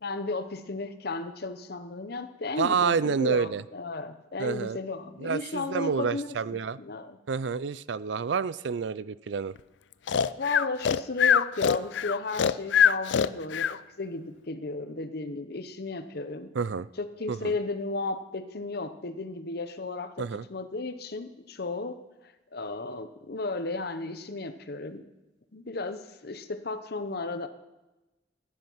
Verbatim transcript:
Kendi ofisini, kendi çalışanlarını yaptı. En Aynen güzeli o. öyle. Evet, Hı en hı. güzeli o. Ya sizle İnşallah mi uğraşacağım yapabilirsin. ya? Evet. Hı hı, inşallah. Var mı senin öyle bir planın? Valla şu sıra yok ya. Bu sıra her şey sağlıklı böyle. Ofise gidip geliyorum dediğim gibi. İşimi yapıyorum. Hı hı. Çok Hı hı. kimseyle de bir muhabbetim yok. Dediğim gibi yaş olarak Hı da hı. tutmadığı için çoğu aa, böyle yani işimi yapıyorum. Biraz işte patronla arada